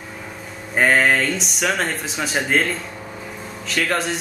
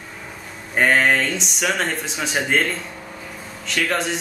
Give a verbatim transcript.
É insana a refrescância dele. Chega às vezes